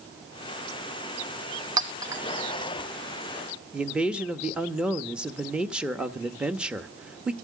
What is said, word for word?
The invasion of the unknown is of the nature of an adventure. We